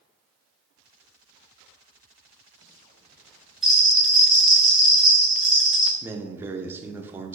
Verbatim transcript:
Men in various uniforms